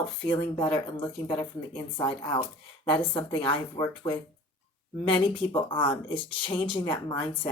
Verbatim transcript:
feeling better and looking better from the inside out. That is something I've worked with many people on, is changing that mindset